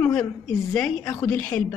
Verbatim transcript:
المهم ازاي اخد الحلبة؟